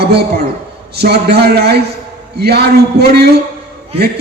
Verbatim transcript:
পাৰো শ্ৰদ্ধাৰ ৰাইজ। ইয়াৰ উপৰিও